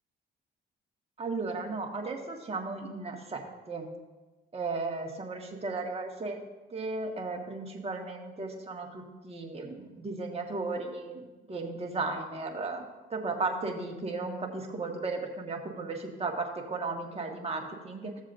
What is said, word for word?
Allora, no, adesso siamo in sette. Ehm, siamo riusciti ad arrivare a sette, ehm, principalmente sono tutti, mhmm, disegnatori, game designer, tutta quella parte lì che io non capisco molto bene perché mi occupo invece di tutta la parte economica e di marketing.